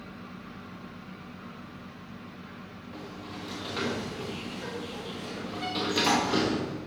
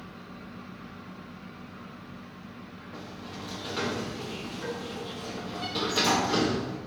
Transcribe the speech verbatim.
(no speech)